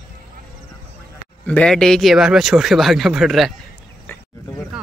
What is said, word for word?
Bat एक ही बार बार छोड़ के भागना पड़ रहा है।